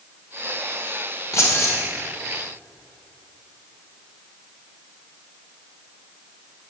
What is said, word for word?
(no speech)